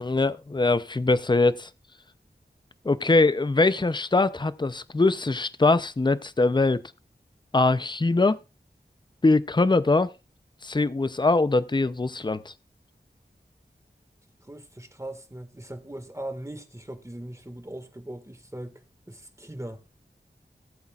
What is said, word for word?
Ja, ja, viel besser jetzt. Okay, welcher Staat hat das größte Straßennetz der Welt? A. China, B. Kanada, C. U S A oder D. Russland? Größte Straßennetz. Ich sag U S A nicht. Ich glaube, die sind nicht so gut ausgebaut. Ich sag, es ist China.